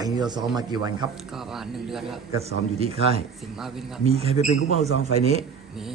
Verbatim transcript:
อันนี้เราซ้อมมากี่วันครับก็ประมาณหนึ่งเดือนครับก็ซ้อมอยู่ที่ค่ายสิงห์มาวินครับมีใครไปเป็นคู่เป้าซ้อมไฟนี้